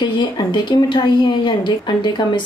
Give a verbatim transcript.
कि ये अंडे की मिठाई है या अंडे अंडे का